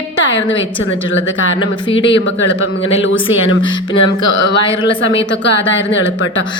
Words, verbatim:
ായിരുന്നു വെച്ച് തന്നിട്ടുള്ളത്. കാരണം ഫീഡ് ചെയ്യുമ്പോൾ എളുപ്പം ഇങ്ങനെ ലൂസ് ചെയ്യാനും പിന്നെ നമുക്ക് വയറുള്ള സമയത്തൊക്കെ അതായിരുന്നു എളുപ്പം കേട്ടോ.